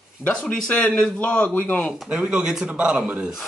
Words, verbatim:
That's what he said in this vlog. We gon' then we gonna get to the bottom of this.